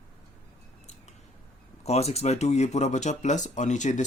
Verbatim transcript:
cos x by two ये पूरा बचा प्लस और नीचे